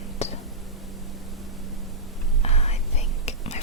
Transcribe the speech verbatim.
I think my